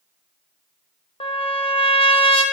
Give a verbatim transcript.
(no speech)